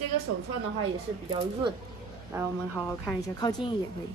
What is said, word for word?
这个手创的话也是比较润。来，我们好好看一下，靠近一点可以。